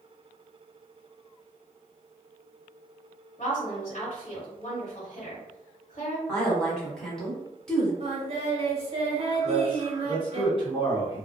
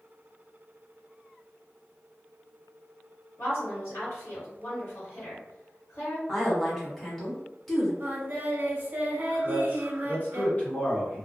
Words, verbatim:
Rosalind was outfield, a wonderful hitter. Clara? I'll light your candle. Do. Let's, let's do it tomorrow.